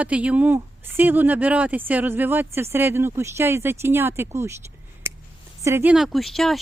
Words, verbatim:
Йому силу набиратися, розвиватися всередину куща і затіняти кущ. Середина куща